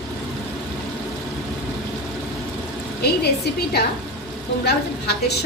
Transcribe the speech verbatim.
এই রেসিপিটা তোমরা হচ্ছে ভাতের